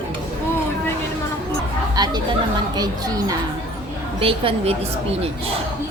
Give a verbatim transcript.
At ito naman kay Gina, bacon with spinach.